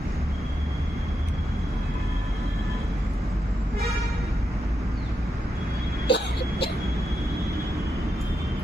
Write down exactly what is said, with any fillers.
(no speech)